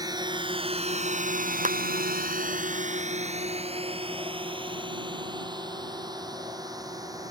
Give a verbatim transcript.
(no speech)